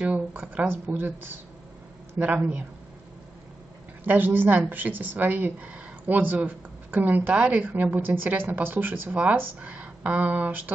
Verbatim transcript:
как раз будет наравне. Даже не знаю, напишите свои отзывы в комментариях. Мне будет интересно послушать вас, что